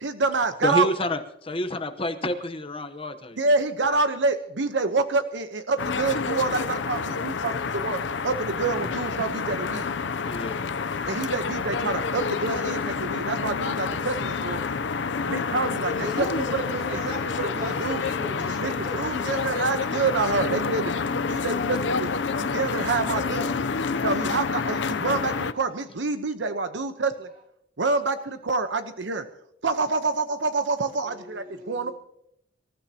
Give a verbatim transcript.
His dumb ass got so he was trying to, so he was trying to play tough because he was around your type. Yeah, he got out and let B J walk up and, and up the gun and war like I'm saying. He trying to get the war up in the gun when dudes from B J to leave. Yeah. And he let B J try to up the gun and take the lead. That's why B J got the touching for him. Big pounds like they look at what they have to do. This dude just had a good on her. They did it. He said, look at me. He doesn't have my gun. You know, he run back to the court. Leave B J while dude tussling. Run back to the court. I get to hear him. Fuck, fuck, fuck, fuck, fuck, fuck, fuck, fuck, fuck. I just hear that bitch going up.